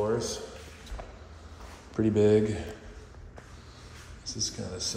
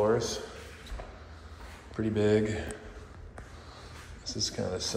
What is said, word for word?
Pretty big. This is kind of